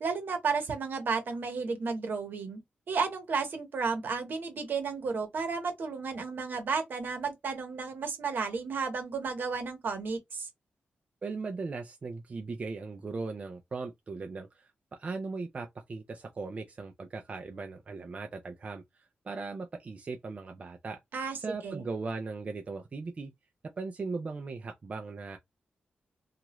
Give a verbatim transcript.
lalo na para sa mga batang mahilig mag-drawing. Eh anong klaseng prompt ang binibigay ng guro para matulungan ang mga bata na magtanong ng mas malalim habang gumagawa ng comics? Well, madalas nagbibigay ang guro ng prompt tulad ng paano mo ipapakita sa comics ang pagkakaiba ng alamat at agham para mapaisip ang mga bata. Ah, Sa sige. paggawa ng ganitong activity, napansin mo bang may hakbang na